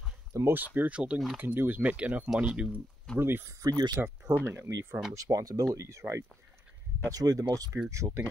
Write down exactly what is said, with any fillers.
the most spiritual thing you can do is make enough money to really free yourself permanently from responsibilities, right? That's really the most spiritual thing